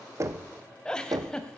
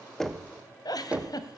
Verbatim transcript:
(no speech)